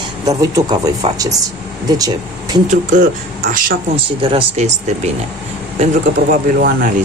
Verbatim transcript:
Dar voi tot ca voi faceți. De ce? Pentru că așa considerați că este bine. Pentru că probabil o analiză